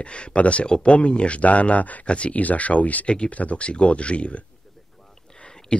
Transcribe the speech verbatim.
pa da se opominješ dana kad si izašao iz Egipta dok si god živ. I